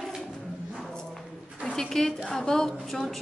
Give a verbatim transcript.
We take it about George